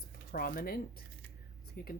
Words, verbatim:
prominent. So you can